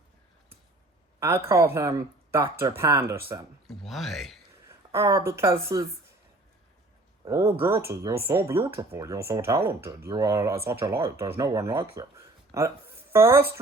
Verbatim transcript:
I call him Doctor Panderson. Why? Oh, because he's... Oh, Gertie, you're so beautiful. You're so talented. You are such a light. There's no one like you. Uh, first